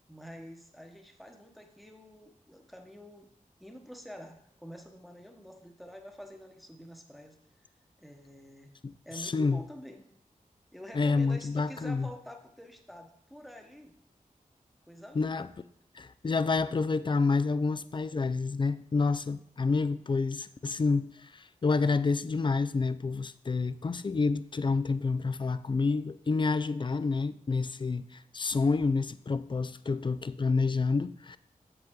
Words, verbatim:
Mas a gente faz muito aqui o, o caminho indo para o Ceará. Começa no Maranhão, no nosso litoral, e vai fazendo ali, subir nas praias. É, é muito bom Sim, também. Eu é recomendo aí, muito se tu quiser bacana. voltar pro teu estado por ali, coisa linda. Na, já vai aproveitar mais algumas paisagens, né? Nossa, amigo, pois assim, eu agradeço demais, né, por você ter conseguido tirar um tempinho para falar comigo e me ajudar, né, nesse sonho, nesse propósito que eu tô aqui planejando.